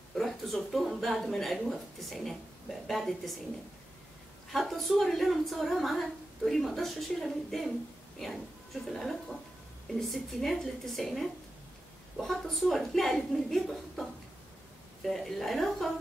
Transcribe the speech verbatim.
رحت زرتهم بعد ما نقلوها في التسعينات، بعد التسعينات. حتى الصور اللي انا متصورها معاها تقولي ما اقدرش اشيلها من قدامي، يعني شوف العلاقه من الستينات للتسعينات، وحتى الصور اتنقلت من البيت وحطها. فالعلاقه